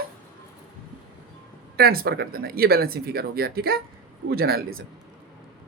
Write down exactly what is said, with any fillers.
Transfer कर देना है। ये बैलेंसिंग फिगर हो गया, ठीक है, टू जर्नलिज्म।